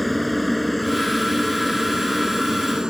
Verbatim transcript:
(no speech)